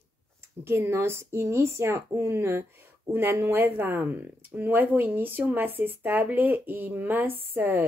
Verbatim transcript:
que nos inicia un, una nueva, un nuevo inicio más estable y más uh,